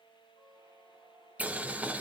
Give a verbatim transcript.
(no speech)